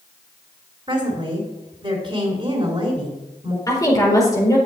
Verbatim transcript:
Presently there came in a lady. Mo- I think I must have noticed